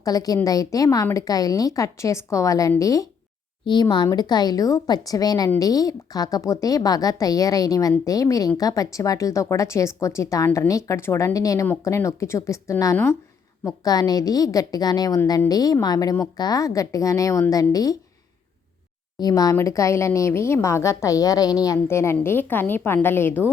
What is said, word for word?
ముక్కల కింద అయితే మామిడికాయల్ని కట్ చేసుకోవాలండి. ఈ మామిడికాయలు పచ్చివేనండి, కాకపోతే బాగా తయారైనవంతే. మీరు ఇంకా పచ్చి వాటిలతో కూడా చేసుకోవచ్చు ఈ తాండ్రని. ఇక్కడ చూడండి, నేను ముక్కని నొక్కి చూపిస్తున్నాను. ముక్క అనేది గట్టిగానే ఉందండి, మామిడి ముక్క గట్టిగానే ఉందండి. ఈ మామిడికాయలు అనేవి బాగా తయారైనవి అంతేనండి, కానీ పండలేదు.